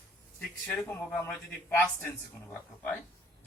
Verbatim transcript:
ঠিক সেরকম ভাবে আমরা যদি পাস্ট টেন্সে কোনো বাক্য পাই,